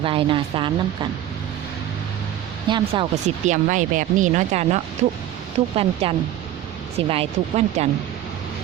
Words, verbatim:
ไหว้หน้าศาลน้ำกันย่ามเช้าก็สิเตรียมไว้แบบนี้เนาะจ้าเนาะทุกทุกวันจันทร์สิไหว้ทุกวันจันทร์